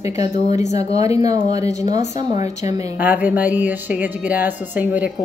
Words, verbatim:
pecadores, agora e na hora de nossa morte. Amém. Ave Maria, cheia de graça, o Senhor é convosco.